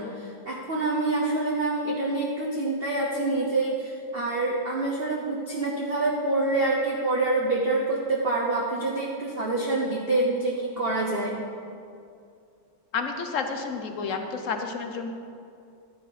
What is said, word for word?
এখন আমি আসলে ম্যাম এটা নিয়ে একটু চিন্তায় আছি নিজেই, আর আমি আসলে বুঝছি না কিভাবে পড়লে আর কি পরে আরো বেটার করতে পারবো। আপনি যদি একটু সাজেশন দিতেন যে কি করা যায়। আমি তো সাজেশন দিবই, আমি তো সাজেশনের জন্য